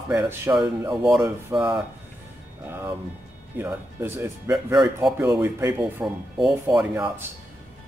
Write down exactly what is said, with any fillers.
Man, it's shown a lot of, uh, um, you know, it's, it's very popular with people from all fighting arts